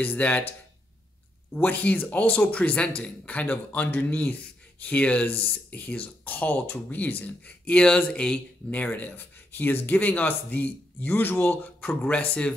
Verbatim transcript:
is that what he's also presenting kind of underneath his, his call to reason is a narrative. He is giving us the usual progressive